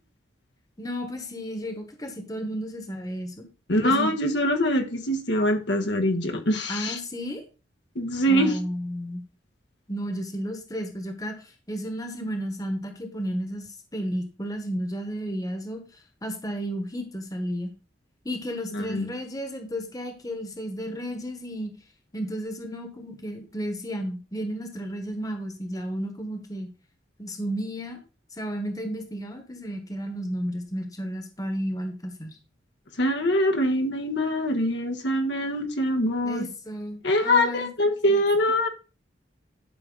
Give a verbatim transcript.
No, pues sí, yo digo que casi todo el mundo se sabe eso. Pues No, yo solo sabía que existía Baltasar y yo. ah, sí. Sí. Oh, no, yo sí los tres, pues yo acá, eso en la Semana Santa que ponían esas películas y uno ya se veía eso, hasta de dibujitos salía. Y que los tres Ay, reyes, entonces que hay que el seis de reyes y entonces uno como que le decían, vienen los tres reyes magos y ya uno como que sumía, o sea, obviamente investigaba, pues se veía que eran los nombres, Melchor, Gaspar y Baltasar. salve reina y madre, salve dulce amor, Eso, déjate ay, del sí. cielo.